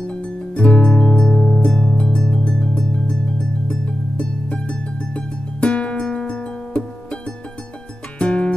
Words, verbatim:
(no speech)